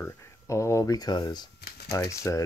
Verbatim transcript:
All because I said